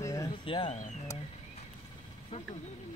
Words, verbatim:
Yeah. Yeah.